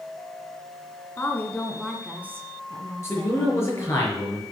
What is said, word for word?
Ollie don't like us. So Yuna was a kind woman.